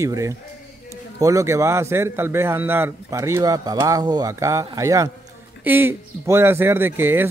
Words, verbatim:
libre, por lo que vas a hacer tal vez andar para arriba, para abajo, acá, allá. Y puede hacer de que eso